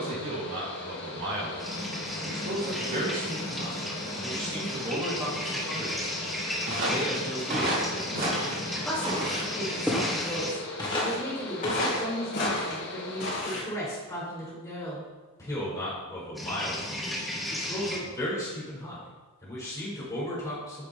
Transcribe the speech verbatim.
Hill not above a mile. It goes up very steep and high, and which seemed to overtop some